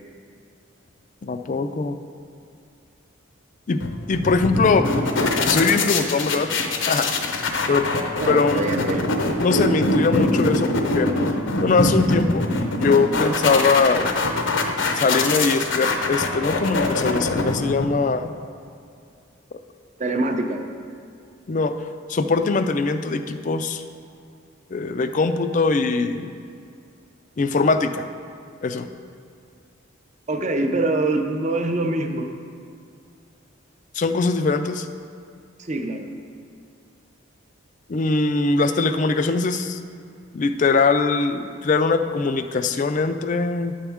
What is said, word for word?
Tampoco. Y, y por ejemplo, soy bien preguntón, ¿verdad? Pero, pero, no sé, me intriga mucho eso porque, bueno, hace un tiempo yo pensaba salirme y estudiar, este, no comunicaciones, ¿cómo se llama? Telemática. No, soporte y mantenimiento de equipos eh, de cómputo y informática, eso. Ok, pero no es lo mismo. ¿Son cosas diferentes? Sí, claro. Mm, las telecomunicaciones es literal crear una comunicación entre